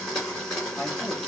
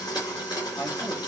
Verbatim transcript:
I thought